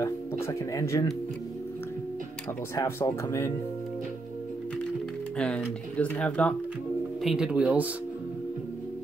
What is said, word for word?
looks like an engine. How those halves all come in. And he doesn't have not painted wheels.